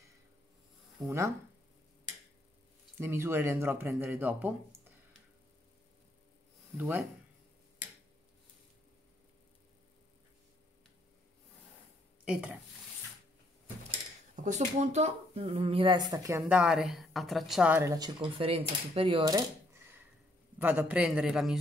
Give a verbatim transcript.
una, le misure le andrò a prendere dopo, due, e tre. A questo punto non mi resta che andare a tracciare la circonferenza superiore. Vado a prendere la misura